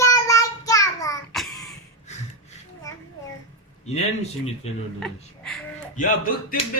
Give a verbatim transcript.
İner misin lütfen oradan? Ya bıktım ben.